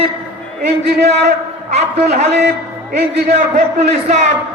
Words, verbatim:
Engineer Abdul Halim, engineer Fakhrul Islam.